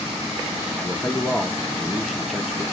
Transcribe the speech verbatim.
I will tell you all, and you shall judge me.